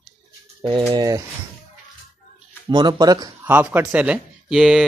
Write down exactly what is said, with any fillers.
मोनोपरक half cut cell है ये।